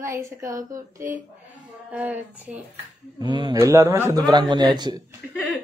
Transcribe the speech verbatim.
ஐசக்காவை கூப்பிட்டு வச்சு எல்லாருமே சேர்ந்து பிராங்க் பண்ணியாச்சு.